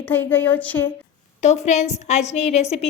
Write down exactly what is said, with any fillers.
થઈ ગયો છે। તો ફ્રેન્ડ્સ, આજની રેસીપી